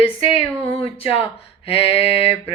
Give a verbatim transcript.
से ऊंचा है